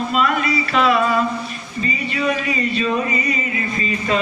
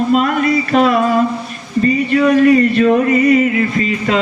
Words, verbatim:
মালিকা বিজলি জরির পিতা।